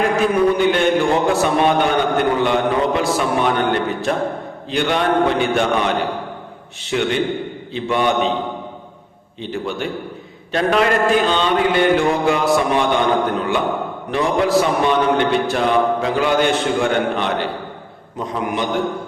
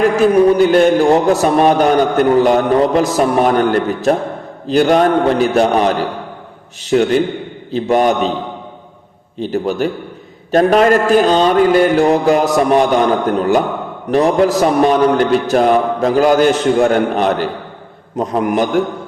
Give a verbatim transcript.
രണ്ടായിരത്തി മൂന്നിലെ ലോക സമാധാനത്തിനുള്ള നോബൽ സമ്മാനം ലഭിച്ച ഇറാൻ വനിത ആര്? ഷിറിൻ ഇബാദി. ഇരുപത്. രണ്ടായിരത്തി ആറിലെ ലോക സമാധാനത്തിനുള്ള നോബൽ സമ്മാനം ലഭിച്ച ബംഗ്ലാദേശുകാരൻ ആര്? മുഹമ്മദ്